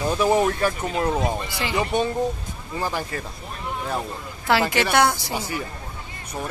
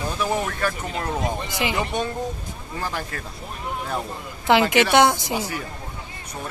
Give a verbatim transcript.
No te voy a ubicar como yo lo hago. Sí. Yo pongo una tanqueta de agua. Tanqueta, tanqueta sí. vacía.